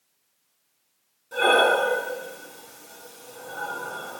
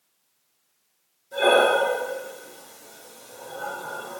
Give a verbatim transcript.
(no speech)